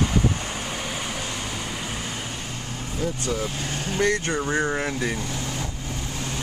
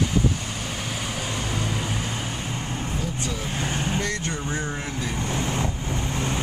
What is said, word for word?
It's a major rear ending.